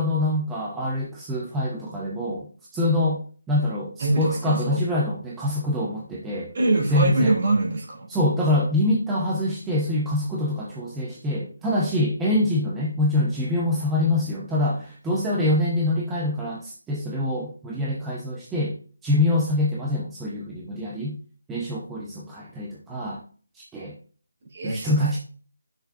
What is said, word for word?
のなんか アールエックスファイブ とかでも、普通の、なんだろう、スポーツカーと同じぐらいの、ね、加速度を持ってて、え、全然。ファイブ でもなるんですか？そう、だからリミッター外して、そういう加速度とか調整して、ただし、エンジンのね、もちろん寿命も下がりますよ。ただ、どうせ俺よねんで乗り換えるからっつって、それを無理やり改造して、寿命を下げてまでもそういうふうに無理やり燃焼効率を変えたりとかして、る人たち